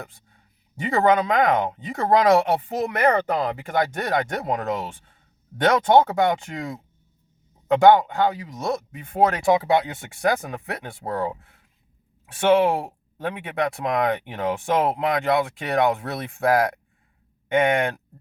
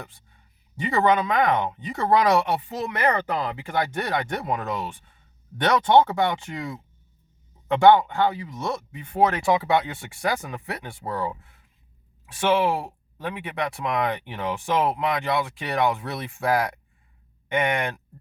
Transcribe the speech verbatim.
You can run a mile. You can run a, a full marathon, because I did. I did one of those. They'll talk about you, about how you look, before they talk about your success in the fitness world. So let me get back to my, you know, so mind you, I was a kid. I was really fat. And